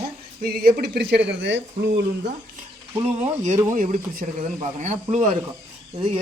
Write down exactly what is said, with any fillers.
இது எப்படி பிரித்து எடுக்கிறது? புழுவிலும் தான் புழுவும் எருவும் எப்படி பிரித்து எடுக்கிறதுன்னு பார்க்கணும். ஏன்னா புழுவாக இருக்கும் இது.